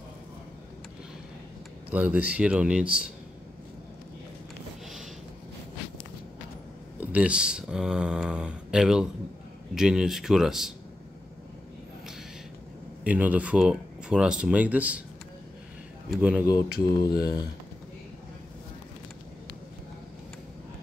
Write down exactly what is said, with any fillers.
Like this hero needs this uh, Evil Genius Cuirass. In order for for us to make this, we're gonna go to the